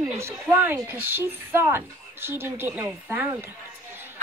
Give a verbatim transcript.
was crying because she thought he didn't get no Valentine's.